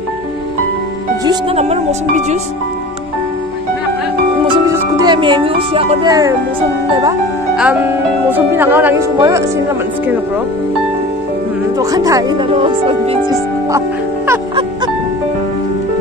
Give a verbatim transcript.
Jus na naman, mosambi juice. 모sam비 주스 근데 메뉴시야 근데 모sam비 봐. 음 모sam비 나가 나기 소모요 신나 만스케나 브로. 음 똑같아 이나로 모sam비 주스.